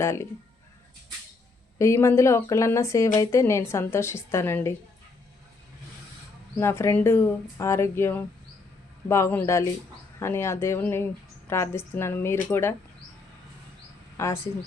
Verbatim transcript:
ఉండాలి. వెయ్యి మందిలో ఒక్కళ్ళన్నా సేవ్ అయితే నేను సంతోషిస్తానండి. నా ఫ్రెండు ఆరోగ్యం బాగుండాలి అని ఆ దేవుణ్ణి ప్రార్థిస్తున్నాను. మీరు కూడా ఆశి